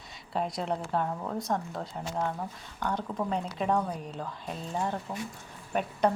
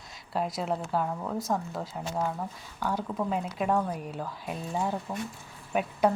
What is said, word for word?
കാഴ്ചകളൊക്കെ കാണുമ്പോൾ ഒരു സന്തോഷമാണ്. കാരണം ആർക്കും ഇപ്പോൾ മെനക്കെടാൻ വയ്യല്ലോ, എല്ലാവർക്കും പെട്ടെന്ന്